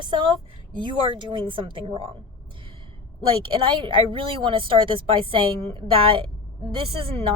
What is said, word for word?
yourself, you are doing something wrong. Like, and I, I really want to start this by saying that this is not